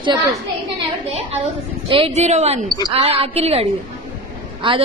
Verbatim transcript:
చెప్పు. Eight zero one Akhil గడి.